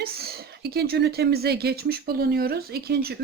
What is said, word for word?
İkinci ünitemize geçmiş bulunuyoruz. İkinci